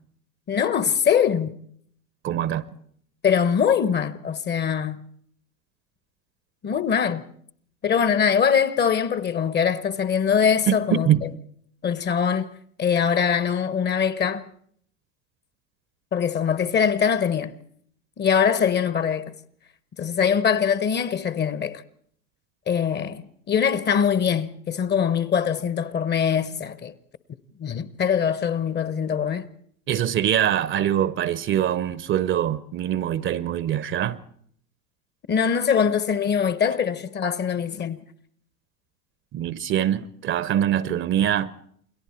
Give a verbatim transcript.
No, cero, como acá. pero muy mal, o sea, muy mal. Pero bueno, nada, igual él todo bien porque como que ahora está saliendo de eso, como que el chabón eh, ahora ganó una beca, porque eso, como te decía, la mitad no tenía. Y ahora se dieron un par de becas. Entonces hay un par que no tenían que ya tienen beca. Eh, y una que está muy bien, que son como mil cuatrocientos por mes, o sea que... ¿Sabes lo que hago yo con mil cuatrocientos por mes? ¿Eso sería algo parecido a un sueldo mínimo vital y móvil de allá? No, no sé cuánto es el mínimo vital, pero yo estaba haciendo mil cien. Mil cien trabajando en gastronomía.